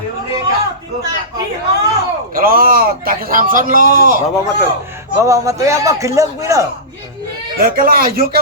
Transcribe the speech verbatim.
Kalau tak Samson lo. Bawa matu. Bawa matu apa geleng kuwi lho. Lah kalau ayo